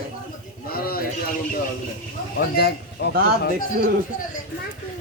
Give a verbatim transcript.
দাঁড়া, এটা আগুন দাও। ও দেখ, ও দেখছিস